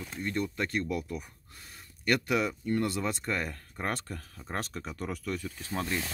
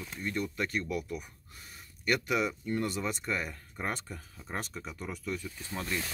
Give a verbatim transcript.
видел вот таких болтов. Это именно заводская краска, окраска, которую стоит все-таки смотреть.